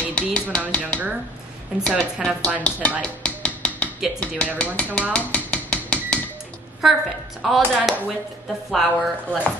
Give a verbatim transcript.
made these when I was younger, and so it's kind of fun to like get to do it every once in a while. Perfect, all done with the flour. Let's